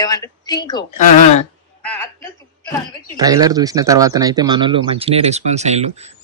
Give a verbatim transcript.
Trailer చూసిన తర్వాతనైతే మనోళ్ళు మంచినే రెస్పాన్స్ అయ్యారు.